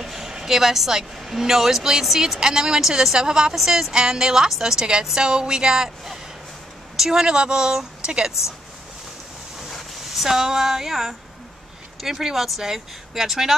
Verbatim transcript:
gave us like nosebleed seats, and then we went to the StubHub offices and they lost those tickets, so we got two hundred level tickets. So uh, yeah, doing pretty well today. We got a twenty dollar